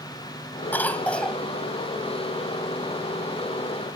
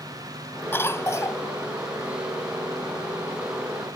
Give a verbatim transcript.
(no speech)